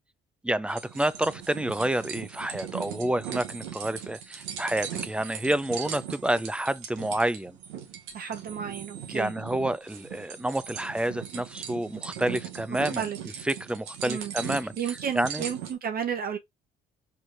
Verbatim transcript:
يعني هتقنعي الطرف التاني يغيّر إيه في حياته، أو هو يقنعِك إنِّك تغيّري في إيه في حياتِك، يعني هي المرونة بتبقى لحد معيّن، لحد معيّن، أوكي. يعني هو ال آآ نمط الحياة ذات نَفْسه مختلف تمامًا، مختلف. الفكر مختلف إمم. تمامًا، يمكن يعني يمكن كمان الأول